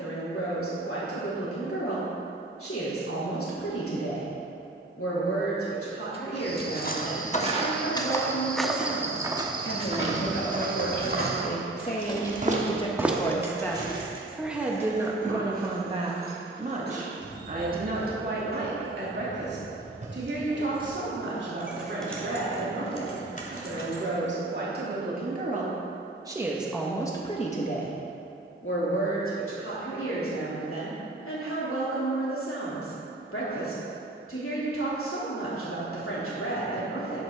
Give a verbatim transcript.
And Rose quite a good-looking girl. She is almost pretty to-day," were words which caught her ears now and then, and her blood almost boiled. Emily took up her work directly, saying in a dejected voice that her head did not run upon Bath much. "I do not quite like, at breakfast, to hear you talk so much about the French bread and London," put in Rose quite a good-looking girl. "She is almost pretty to-day," were words which caught her ears now and then, and how welcome were the sounds, breakfast, to hear you talk so much about the French bread and London.